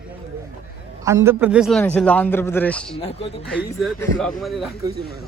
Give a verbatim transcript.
आंध्र प्रदेशला नेशील आंध्र प्रदेश. नको तू खाईस ते ब्लॉग मध्ये दाखवशील मला.